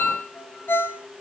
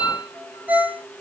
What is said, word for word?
(no speech)